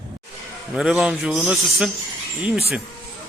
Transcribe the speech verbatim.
Merhaba amcaoğlu, nasılsın? İyi misin?